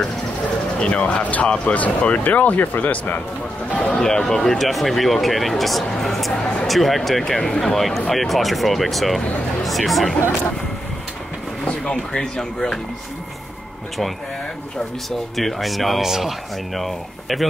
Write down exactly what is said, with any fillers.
you know, have tapas, but they're all here for this, man. Yeah, but we're definitely relocating, just too hectic, and like, I get claustrophobic, so see you soon. These are going crazy on Grail, did you see? Which one? Which are resale. Dude, I know, I know. Everyone